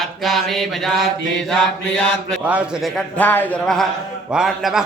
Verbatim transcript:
आत्कामे पजार्थे साप्लियात् वासुदे कण्ठाय जरवः वाण्डवः